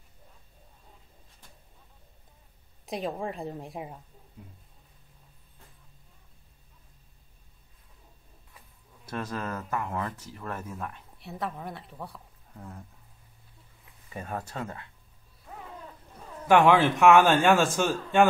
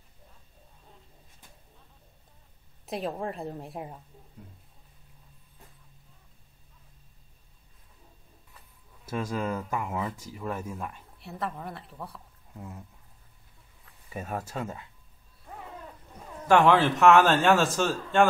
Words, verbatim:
这有味儿它就没事儿啊。嗯。这是大黄挤出来的奶。你看大黄的奶多好。嗯。给它蹭点儿。大黄，你趴那，你让它吃，让它。